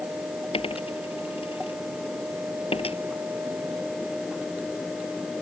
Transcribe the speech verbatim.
(no speech)